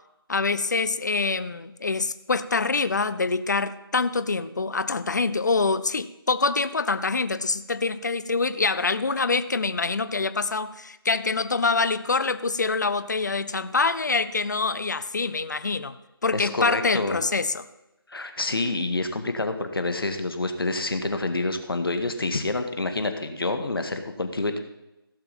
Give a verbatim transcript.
A veces eh, es cuesta arriba dedicar tanto tiempo a tanta gente, o sí, poco tiempo a tanta gente, entonces te tienes que distribuir, y habrá alguna vez que me imagino que haya pasado que al que no tomaba licor le pusieron la botella de champaña y al que no, y así me imagino, porque es Es parte del correcto. proceso. Sí, y es complicado porque a veces los huéspedes se sienten ofendidos cuando ellos te hicieron. Imagínate, yo me acerco contigo y te